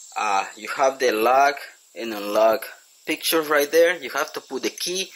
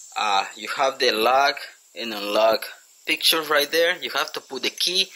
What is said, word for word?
uh, you have the lock and unlock picture right there. You have to put the key